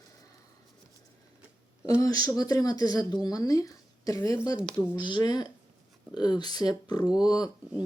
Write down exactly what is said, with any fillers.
Щоб отримати задумане, треба дуже все про